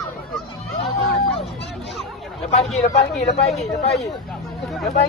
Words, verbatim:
Lepas lagi, lepas lagi, lepas lagi, lepas lagi. Lepas